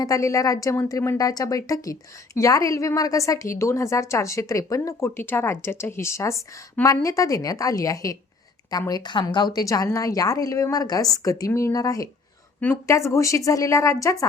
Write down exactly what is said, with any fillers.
आलेल्या राज्य मंत्रिमंडळाच्या बैठकीत या रेल्वे मार्गासाठी दोन हजार चारशे त्रेपन्न कोटीच्या राज्याच्या हिश्शास मान्यता देण्यात आली आहे। त्यामुळे खामगाव ते जालना या रेल्वे मार्गास गती मिळणार आहे। नुकत्याच घोषित झालेल्या राज्याचा